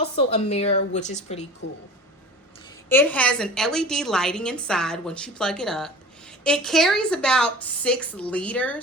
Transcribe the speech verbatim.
Also a mirror, which is pretty cool. It has an L E D lighting inside once you plug it up. It carries about six liters.